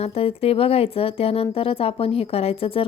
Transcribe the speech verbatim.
तर ते बघायचं, त्यानंतरच आपण हे करायचं. जर